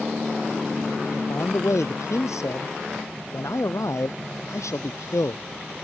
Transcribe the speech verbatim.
On the way, the king said, "When I arrive, I shall be killed.